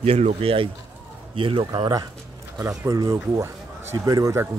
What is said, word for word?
y es lo que hay y es lo que habrá para el pueblo de Cuba si Pedro está con